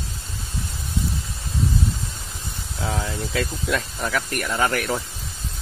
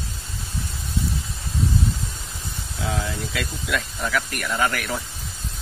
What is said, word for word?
À, những cây khúc như này là cắt tỉa là ra rễ rồi.